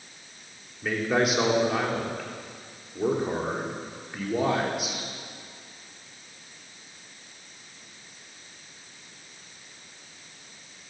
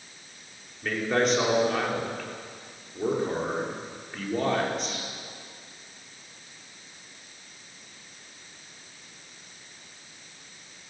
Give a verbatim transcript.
Make thyself an island. Work hard. Be wise.